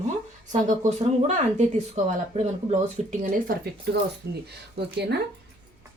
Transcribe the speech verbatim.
సగం కోసరం కూడా అంతే తీసుకోవాలి, అప్పుడే మనకు బ్లౌజ్ ఫిట్టింగ్ అనేది పర్ఫెక్ట్గా వస్తుంది. ఓకేనా?